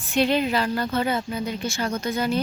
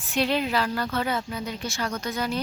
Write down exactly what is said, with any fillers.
সেরের রান্নাঘরে আপনাদেরকে স্বাগত জানিয়ে